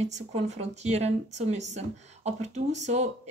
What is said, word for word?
zu konfrontieren zu müssen. Aber du so